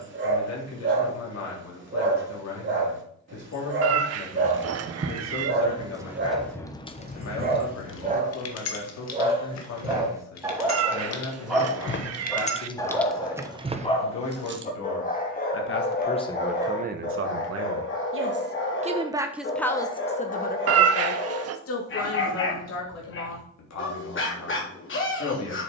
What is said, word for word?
and the then condition of my mind was plagued with no running water. His former conviction of me had been so deserving of my gratitude, and my own love for him overflowed my breast so freshly and spontaneously, that I went up immediately, clasping his arm tight. And going towards the door, I passed the person who had come in and saw him plainly. Yes, give him back his palace, said the butterfly's wife, still plying her, dark like a moth, and pausing a moment, however. Sylvia,